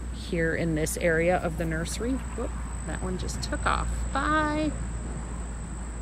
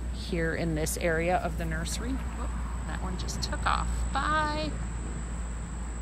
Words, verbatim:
here in this area of the nursery. Whoop, that one just took off. Bye.